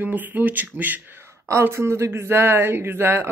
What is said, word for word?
bir musluğu çıkmış. Altında da güzel güzel